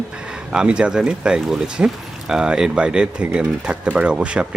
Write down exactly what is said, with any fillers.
আমি যা জানি তাই বলেছি, এর বাইরে থেকে থাকতে পারে অবশ্যই আপনি